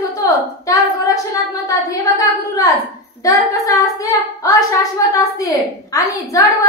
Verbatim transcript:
होतो त्या गोरक्षनाथ म्हणतात, हे बघा गुरुराज, डर कसा असते, अशाश्वत असते आणि जड